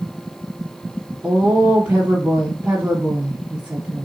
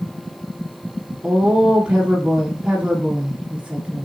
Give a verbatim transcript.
Oh, Pepper Boy, Pepper Boy, he said to him.